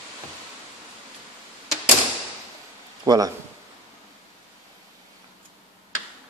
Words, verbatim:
Voilà.